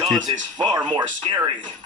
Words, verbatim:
Yours is far more scary.